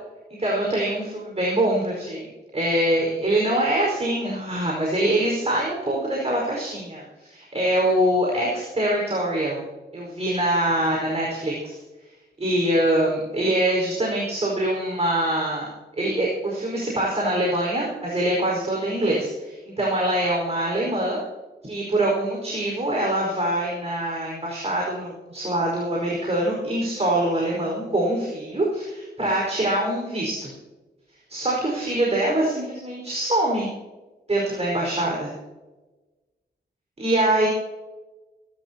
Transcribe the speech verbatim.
Então eu tenho um filme bem bom pra ti. Eh, ele não é assim, ah, mas ele ele sai um pouco daquela caixinha. É o Ex-Territorial. Eu vi na na Netflix. E, hã, ele é justamente sobre uma ele é o filme se passa na Alemanha, mas ele é quase todo em inglês. Então ela é uma alemã que, por algum motivo, ela vai na embaixada, no consulado americano, em solo alemão, com um filho, para tirar um visto. Só que o filho dela simplesmente some dentro da embaixada. E aí